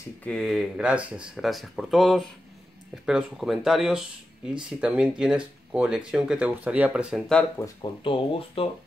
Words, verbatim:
Así que gracias, gracias por todos. Espero sus comentarios y si también tienes colección que te gustaría presentar, pues con todo gusto